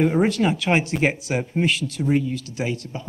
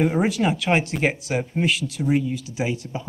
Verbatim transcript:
Originally I tried to get uh, permission to reuse the data behind